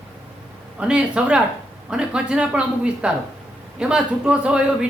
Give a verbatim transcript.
અને સૌરાષ્ટ્ર અને કચ્છના પણ અમુક વિસ્તારો એમાં છૂટો છવાયો